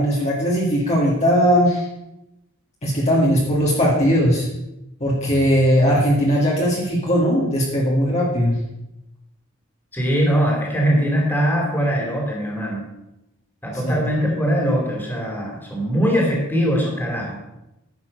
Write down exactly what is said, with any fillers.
Venezuela clasifica ahorita, es que también es por los partidos, porque Argentina ya clasificó, ¿no? Despegó muy rápido. Sí, no, es que Argentina está fuera de lote, mi hermano. Está Exacto. totalmente fuera de lote. O sea, son muy efectivos esos carajos.